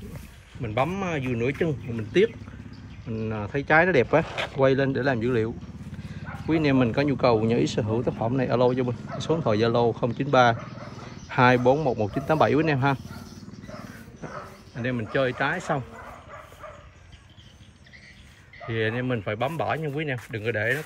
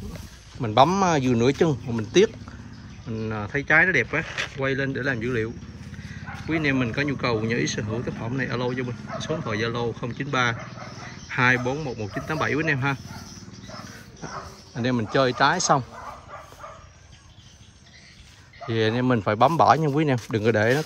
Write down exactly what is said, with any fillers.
mình bấm vừa nửa chân mình tiếc, mình thấy trái nó đẹp quá quay lên để làm dữ liệu. Quý anh em mình có nhu cầu nhớ ý sở hữu tác phẩm này alo cho mình số điện thoại Zalo không chín ba hai bốn một một chín tám bảy quý anh em ha. Anh em mình chơi trái xong thì anh em mình phải bấm bỏ nha quý anh em, đừng có để nó